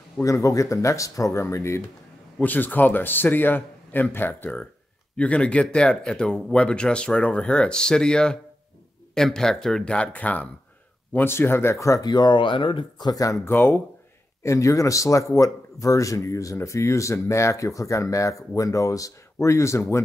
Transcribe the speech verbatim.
we're going to go get the next program we need, which is called the Cydia Impactor. You're going to get that at the web address right over here at cydia impactor dot com. Once you have that correct U R L entered, click on Go, and you're going to select what version you're using. If you're using Mac, you'll click on Mac, Windows. We're using Windows.